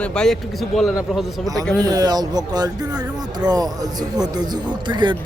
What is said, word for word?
ভাই একটু কিছু বলেন আপনার হজ সফরটা কেমন? অল্প কয়েকদিন আগে মাত্র যুবক থেকে